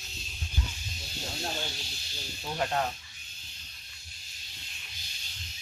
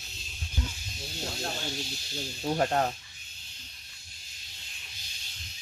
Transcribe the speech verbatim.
वो हटा